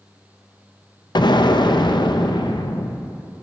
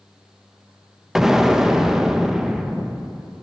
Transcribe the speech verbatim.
(no speech)